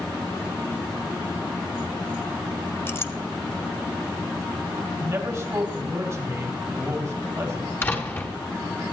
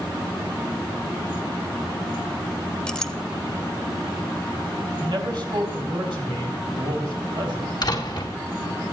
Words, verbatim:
He never spoke a word to me, nor was he present.